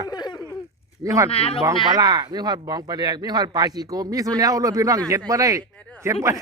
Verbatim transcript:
มีหอดบ้องปลาล่ามีหอดบ้องปลาแดกมีหอดปลาขี้โกมีสุแนวเลยพี่น้องเห็ดบ่ได้เห็ดบ่